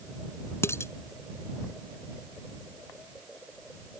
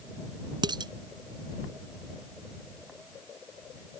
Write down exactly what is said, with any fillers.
(no speech)